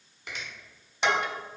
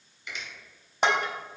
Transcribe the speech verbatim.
(no speech)